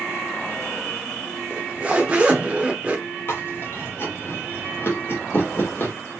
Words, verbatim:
(no speech)